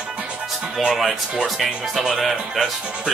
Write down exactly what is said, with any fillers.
more like sports games and stuff like that. That's pretty